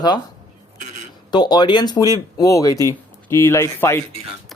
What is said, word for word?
था तो ऑडियंस पूरी वो हो गई थी कि लाइक फाइट